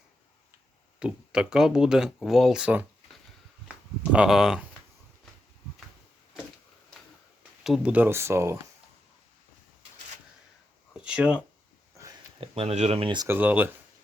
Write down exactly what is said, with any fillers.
Тут така буде валса, а тут буде розсава. Хоча, як менеджери мені сказали,